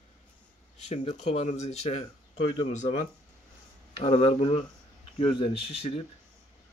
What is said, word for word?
Şimdi kovanımızın içine koyduğumuz zaman arılar bunu gözlerini şişirip